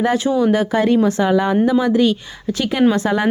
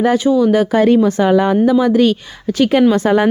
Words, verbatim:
ஏதாச்சும் இந்த கறி மசாலா அந்த மாதிரி சிக்கன் மசாலா